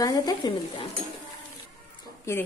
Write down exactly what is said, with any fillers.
जाते हैं, फिर मिलते हैं। ये